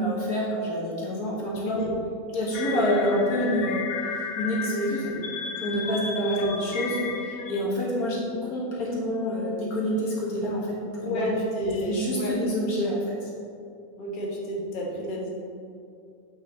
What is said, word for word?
à faire quand j'avais quinze ans. Enfin, tu vois? Oui. Il y a toujours, heu, un peu une, heu, une excuse pour ne pas se débarrasser des choses et en fait, moi, j'ai complètement, heu, déconnecté ce côté-là. En fait, pour moi, Ouais, les tu bijoux, c'était t'es juste ouais. des objets, en fait. OK, tu t'es tu as pris de la dis